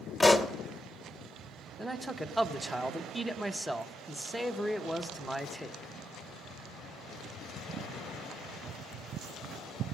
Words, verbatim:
Then I took it of the child and eat it myself, and savory it was to my taste.